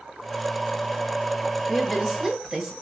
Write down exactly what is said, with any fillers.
We have been asleep, they